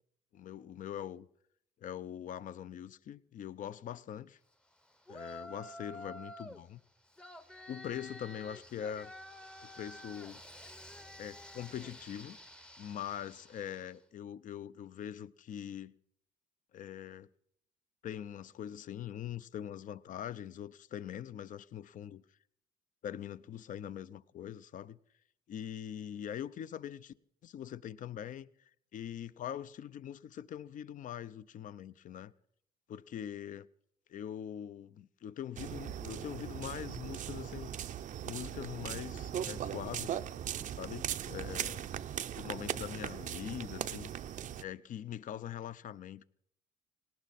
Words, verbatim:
O meu, o meu é o, é o Amazon Music e eu gosto bastante. É, o acervo é muito bom. O preço também, eu acho que é o preço é competitivo, mas é, eu, eu, eu vejo que tem umas coisas assim, uns têm umas vantagens, outros têm menos, mas eu acho que no fundo termina tudo saindo a mesma coisa, sabe? E aí eu queria saber de ti se você tem também e qual é o estilo de música que você tem ouvido mais ultimamente, né? Porque eu eu tenho ouvido eu tenho ouvido mais músicas assim, músicas mais é, Opa, suaves, tá. sabe? É, de momentos da minha vida, assim, é, que me causa relaxamento.